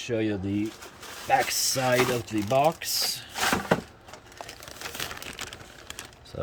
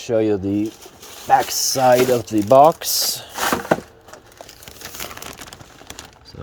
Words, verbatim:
Show you the back side of the box.